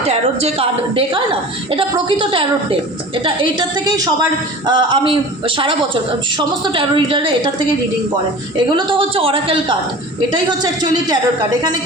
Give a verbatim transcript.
ট্যারোর যে card day হয় না, এটা প্রকৃত ট্যারোর ডেক। এটা এইটার থেকেই সবার আমি সারা বছর সমস্ত ট্যারো রিডাররা এটার থেকেই রিডিং করে। এগুলো তো হচ্ছে অরাকেল কার্ড, এটাই হচ্ছে অ্যাকচুয়ালি ট্যারোর কার্ড। এখানে